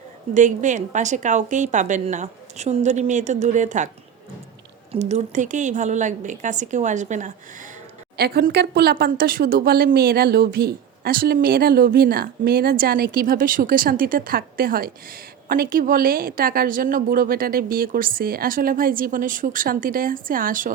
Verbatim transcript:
দেখবেন পাশে কাউকেই পাবেন না। সুন্দরী মেয়ে তো দূরে থাক, দূর থেকেই ভালো লাগবে, কাছে কেউ আসবে না। এখনকার পোলাপান তো শুধু বলে মেয়েরা লোভী। আসলে মেয়েরা লোভী না, মেয়েরা জানে কিভাবে সুখে শান্তিতে থাকতে হয়। অনেকেই বলে টাকার জন্য বুড়ো বেটারে বিয়ে করছে। আসলে ভাই জীবনের সুখ শান্তিটাই হচ্ছে আসল।